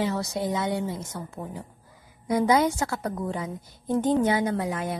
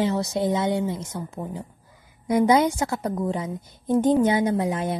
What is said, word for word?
sa ilalim ng isang puno. Nang dahil sa kapaguran, hindi niya namalayang